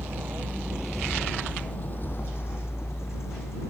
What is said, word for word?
(no speech)